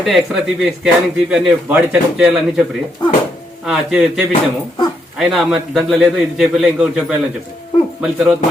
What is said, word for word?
అంటే ఎక్స్రే తీపి స్కానింగ్ తీపి అన్ని బాడీ చెకప్ చేయాలని చెప్పి చేపించాము. అయినా దాంట్లో లేదు, ఇది చేపలే ఇంకొకటి చెప్పాలని చెప్పి మళ్ళీ తర్వాత